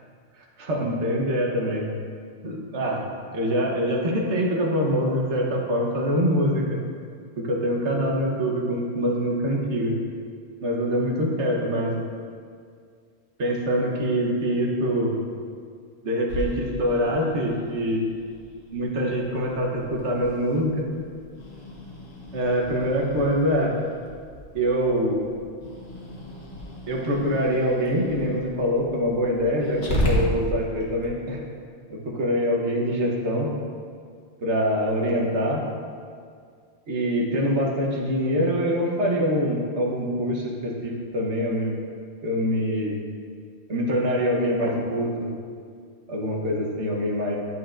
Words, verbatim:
Tem ideia também. Ah, eu já, eu já tentei tocar famoso de certa forma fazendo música, porque eu tenho um canal no YouTube com umas músicas antigas, mas não deu muito certo. Mas pensando que se isso de repente estourasse e muita gente começasse a escutar minhas músicas, é, a primeira coisa é eu, eu procuraria alguém, que nem você falou, foi uma boa ideia, já que você falou que eu vou usar isso aí também. Eu procuraria alguém de gestão para orientar. E tendo bastante dinheiro, eu faria um, algum curso específico também. Eu me, eu me, eu me tornaria alguém mais culto, alguma coisa assim, alguém mais